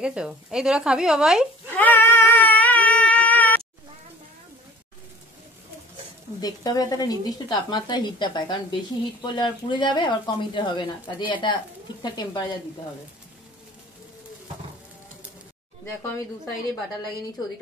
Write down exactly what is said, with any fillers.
দেখেছো? এই তোরা খাবি বাবাই? দেখতে হবে একটা নির্দিষ্ট তাপমাত্রায় হিটটা পায়, কারণ বেশি হিট করলে আর পুড়ে যাবে, আবার কম হিটে হবে না, কাজে এটা ঠিকঠাক টেম্পারেচার দিতে হবে। দেখো আমি দু সাইডে বাটার লাগিয়ে নিচ্ছি।